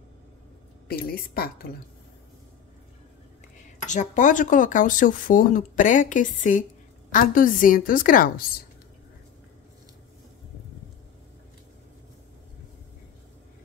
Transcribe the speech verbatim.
pela espátula. Já pode colocar o seu forno pré-aquecer a duzentos graus.